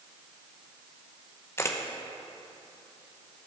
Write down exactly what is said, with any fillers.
(no speech)